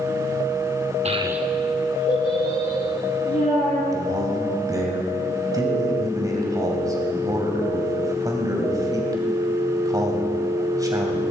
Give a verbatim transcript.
Along their dim illuminated halls roared with thunder of feet, calm, shouting.